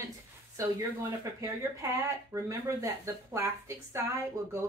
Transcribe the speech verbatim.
So you're going to prepare your pad. Remember that the plastic side will go